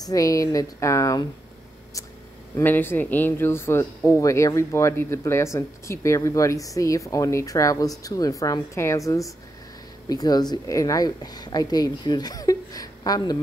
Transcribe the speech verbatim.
saying that um, ministering angels for over everybody to bless and keep everybody safe on their travels to and from Kansas. Because, and I, I tell you the truth, I'm the